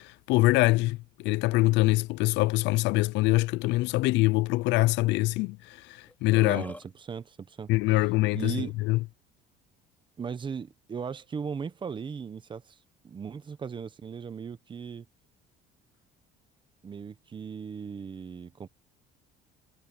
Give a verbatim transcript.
Pô, verdade. Ele tá perguntando isso pro pessoal, o pessoal não sabe responder. Eu acho que eu também não saberia. Eu vou procurar saber, assim, melhorar Não, meu, cem por cento, cem por cento. meu argumento, assim, E, entendeu? mas e, eu acho que o Mamãe Falei, em certas, muitas ocasiões, assim, ele já meio que, meio que